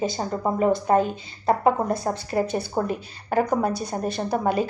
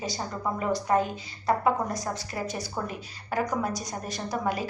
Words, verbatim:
Notification రూపంలో వస్తాయి. తప్పకుండా సబ్స్క్రైబ్ చేసుకోండి. మరొక మంచి సందేశంతో మళ్ళీ